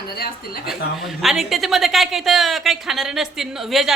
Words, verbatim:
असतील ना काही. आणि त्याच्यामध्ये काय काही तर काही खाणारे नसतील व्हेज